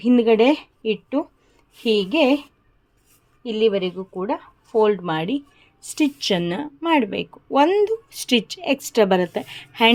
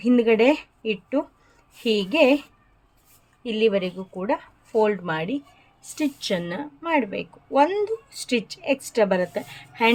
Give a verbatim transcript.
ಹಿಂದ್ಗಡೆ ಇಟ್ಟು ಹೀಗೆ ಇಲ್ಲಿವರೆಗೂ ಕೂಡ ಫೋಲ್ಡ್ ಮಾಡಿ ಸ್ಟಿಚ್ಚನ್ನು ಮಾಡಬೇಕು. ಒಂದು ಸ್ಟಿಚ್ ಎಕ್ಸ್ಟ್ರಾ ಬರುತ್ತೆ. ಹ್ಯಾಂಡ್